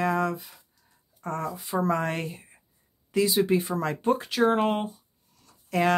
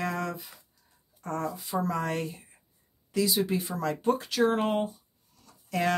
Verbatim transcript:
have uh, for my, these would be for my book journal, and